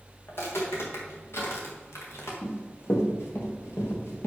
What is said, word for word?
(no speech)